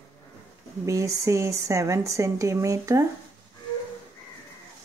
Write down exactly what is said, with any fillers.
B C seven centimeter,